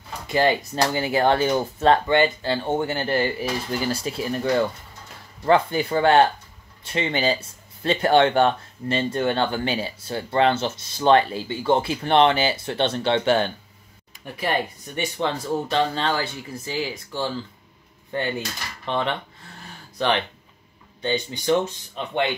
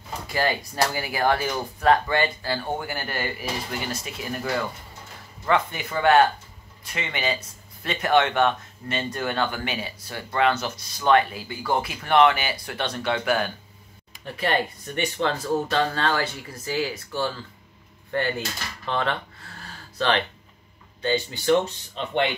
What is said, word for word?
Okay, so now we're going to get our little flatbread, and all we're going to do is we're going to stick it in the grill. Roughly for about two minutes, flip it over, and then do another minute, so it browns off slightly, but you've got to keep an eye on it so it doesn't go burnt. Okay, so this one's all done now. As you can see, it's gone fairly harder. So, there's my sauce. I've weighed